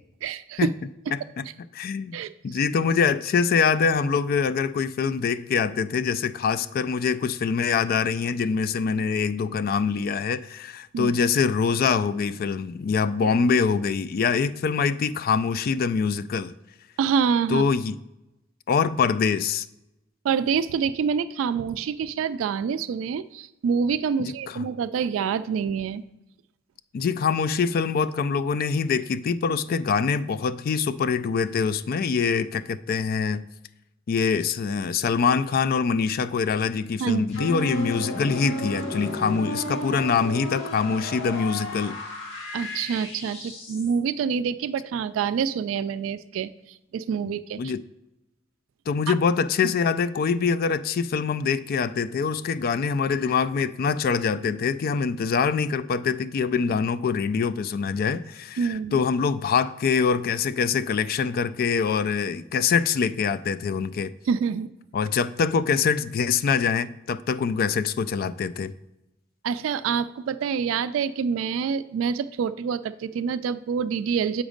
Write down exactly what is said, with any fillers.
जी, तो मुझे अच्छे से याद है, हम लोग अगर कोई फिल्म देख के आते थे, जैसे खासकर मुझे कुछ फिल्में याद आ रही हैं जिनमें से मैंने एक दो का नाम लिया है। तो हम्म। जैसे रोजा हो गई फिल्म, या बॉम्बे हो गई, या एक फिल्म आई थी खामोशी द म्यूजिकल। हाँ हाँ। तो ये- और परदेश। परदेश तो देखिए, मैंने खामोशी के शायद गाने सुने हैं। मूवी का जी मुझे खा इतना ज्यादा याद नहीं है। जी खामोशी फिल्म बहुत कम लोगों ने ही देखी थी, पर उसके गाने बहुत ही सुपरहिट हुए थे। उसमें ये क्या कहते हैं, ये स- सलमान खान और मनीषा कोइराला जी की हाँ फिल्म जी। थी, और ये म्यूजिकल ही थी एक्चुअली। खामोश इसका पूरा नाम ही था, खामोशी द म्यूजिकल। अच्छा अच्छा अच्छा। मूवी तो नहीं देखी, बट हाँ गाने सुने हैं मैंने इसके, इस मूवी के। मुझे तो मुझे बहुत अच्छे से याद है, कोई भी अगर अच्छी फिल्म हम देख के आते थे और उसके गाने हमारे दिमाग में इतना चढ़ जाते थे कि हम इंतजार नहीं कर पाते थे कि अब इन गानों को रेडियो पे सुना जाए। हम्म। तो हम लोग भाग के और कैसे कैसे कलेक्शन करके और कैसेट्स लेके आते थे उनके। और जब तक वो कैसेट्स घिस ना जाएं, तब तक उन कैसेट्स को चलाते थे। अच्छा, आपको पता है, याद है कि मैं मैं जब छोटी हुआ करती थी ना, जब वो डी डी एल जे